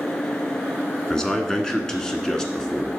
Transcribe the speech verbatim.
As I ventured to suggest before,